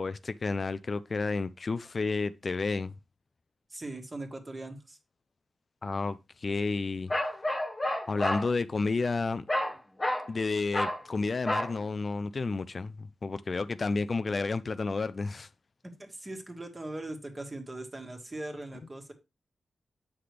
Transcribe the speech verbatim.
o este canal creo que era de Enchufe T V. Sí, son ecuatorianos. Ah, ok. Hablando de comida, de, de comida de mar, no, no, no tienen mucha. O porque veo que también como que le agregan plátano verde. Sí, es que plátano verde está casi en todo, está en la sierra, en la costa.